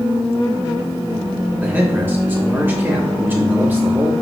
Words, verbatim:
The headrest is a large cap which envelops the whole